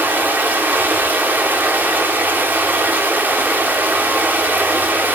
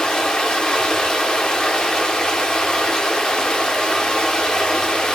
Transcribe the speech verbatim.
(no speech)